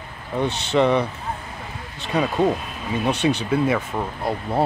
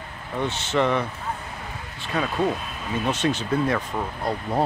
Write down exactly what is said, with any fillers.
That was, uh, was kind of cool. I mean, those things have been there for a long